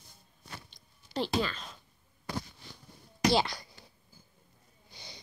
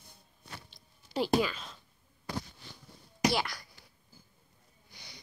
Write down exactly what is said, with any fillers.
But yeah. Yeah.